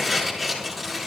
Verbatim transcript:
(no speech)